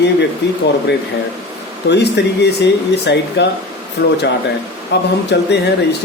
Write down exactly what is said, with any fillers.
ये व्यक्ति corporate head. तो इस तरीके से ये साइट का फ्लो चार्ट है। अब हम चलते हैं रजिस्ट्रेशन